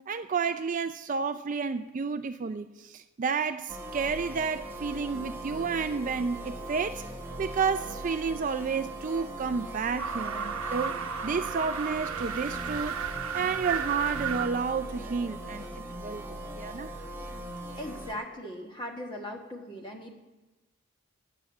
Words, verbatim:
and quietly and softly and beautifully. That's carry that feeling with you, and when it fades, because feelings always do come back here. And to this softness, to this truth, and your heart is allowed to heal, and it will be. Yeah, na? Exactly. Heart is allowed to heal and it